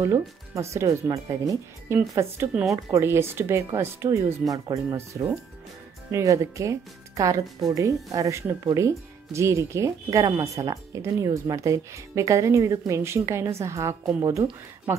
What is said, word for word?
Bowl ಮೊಸರು use ಮಾಡ್ತಾ ಇದ್ದೀನಿ. ನಿಮ್ಗೆ ಫಸ್ಟು ನೋಡ್ಕೊಳ್ಳಿ ಎಷ್ಟು ಬೇಕೋ ಅಷ್ಟು ಯೂಸ್ ಮಾಡ್ಕೊಳ್ಳಿ ಮೊಸರು. ನೀವು ಅದಕ್ಕೆ ಖಾರದ ಪುಡಿ, ಅರಶಿನ ಪುಡಿ, ಜೀರಿಗೆ, ಗರಂ ಮಸಾಲ ಇದನ್ನು ಯೂಸ್ ಮಾಡ್ತಾಯಿದ್ದೀನಿ. ಬೇಕಾದರೆ ನೀವು ಇದಕ್ಕೆ ಮೆಣಸಿನ್ಕಾಯಿನೂ ಸಹ ಹಾಕ್ಕೊಬೋದು.